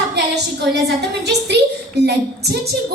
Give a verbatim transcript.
आपल्याला शिकवलं जातं, म्हणजे स्त्री लज्जेची